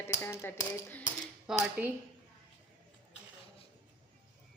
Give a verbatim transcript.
thirty-seven, thirty-eight, forty,